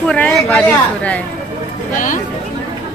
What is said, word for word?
पूरा है, बारिश हो रहा है।